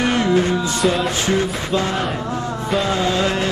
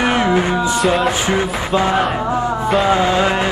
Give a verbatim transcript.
Such a fine, fine